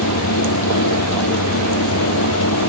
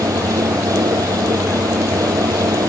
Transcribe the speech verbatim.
(no speech)